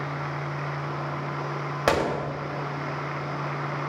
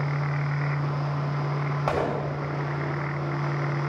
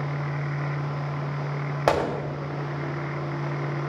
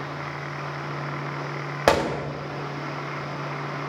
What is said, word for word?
(no speech)